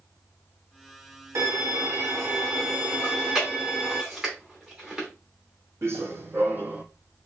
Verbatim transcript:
This one, round one.